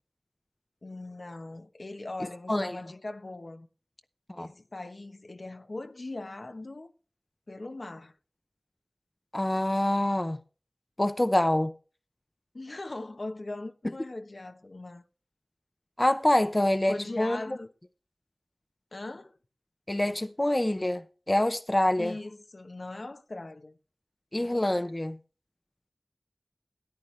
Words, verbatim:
Não, ele, olha, eu vou te dar uma Espanha. dica boa. Tá. Esse país, ele é rodeado pelo mar. Ah, Portugal. Não, Portugal não é rodeado pelo mar. Ah, tá, então ele é tipo um Rodeado. Hã? ele é tipo uma ilha. É a Austrália. Isso, não é Austrália. Irlândia.